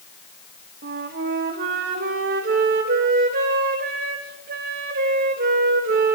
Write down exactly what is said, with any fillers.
(no speech)